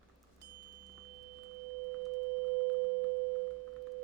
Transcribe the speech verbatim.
(no speech)